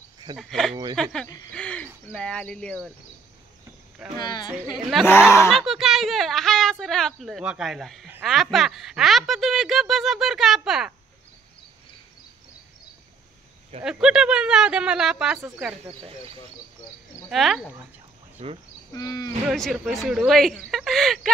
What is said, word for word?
नाही आली लेवल नको काय ग हाय असं रे आपलं वाकायला आपा आपा तुम्ही गप बसा बर का आपा कुठं पण जाऊ दे मला आपा असंच करतात दोनशे रुपये सोडू वय